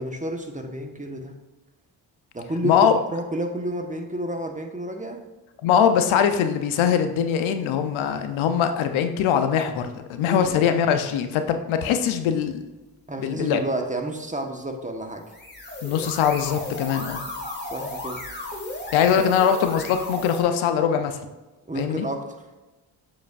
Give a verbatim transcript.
مشوار اسود أربعين كيلو ده ده كل ما يوم هو تروح كلها كل يوم أربعين كيلو رايح وأربعين كيلو راجع. ما هو بس عارف اللي بيسهل الدنيا ايه؟ ان هم ان هم أربعين كيلو على محور محور سريع مية وعشرين، فانت ما تحسش بال انا مش بال... حاسس بالع... بالوقت، يعني نص ساعة بالظبط ولا حاجة. نص ساعه بالظبط كمان اه. صح كده. يعني عايز اقول لك ان انا رحت المواصلات ممكن اخدها في ساعه الا ربع مثلا، ويمكن فاهمني؟ اكتر.